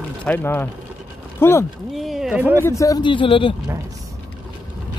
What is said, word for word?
Zeitnah. Pullern? Nee, da vorne gibt es eine öffentliche Toilette. Nice.